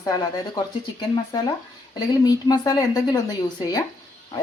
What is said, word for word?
മസാല, അതായത് കുറച്ച് ചിക്കൻ മസാല അല്ലെങ്കിൽ മീറ്റ് മസാല എന്തെങ്കിലും ഒന്ന് യൂസ് ചെയ്യാം.